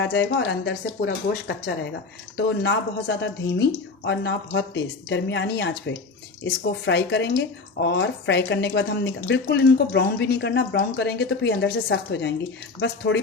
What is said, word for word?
आ जाएगा और अंदर से पूरा गोश्त कच्चा रहेगा। तो ना बहुत ज़्यादा धीमी और ना बहुत तेज़, दरमियानी आंच पे इसको फ्राई करेंगे। और फ्राई करने के बाद हम बिल्कुल इनको ब्राउन भी नहीं करना, ब्राउन करेंगे तो फिर अंदर से सख्त हो जाएंगी। बस थोड़ी